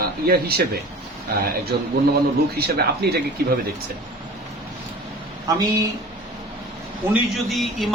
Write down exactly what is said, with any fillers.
ইয়া হিসেবে একজন গণ্যমান্য লোক হিসেবে আপনি এটাকে কিভাবে দেখছেন? আমি উনি যদি